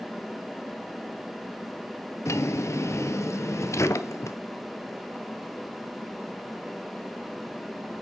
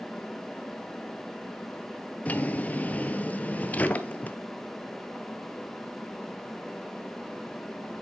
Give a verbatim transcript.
(no speech)